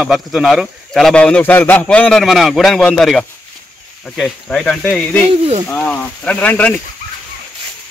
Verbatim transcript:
బతుకుతున్నారు. చాలా బాగుంది. ఒకసారి దా పోదాం మన గూడానికి పోదాం ఇక. Okay right. అంటే ఇది రండి రండి రండి